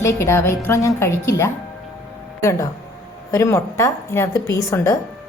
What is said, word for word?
ഇതിലേക്ക് ഇടാവേ, ഇത്ര ഞാൻ കഴിക്കില്ല. കണ്ടോ, ഒരു മുട്ട ഇതിനകത്ത് പീസുണ്ട്.